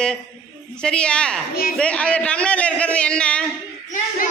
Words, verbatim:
சரியா? அது டம்ளரில் இருக்கிறது என்ன?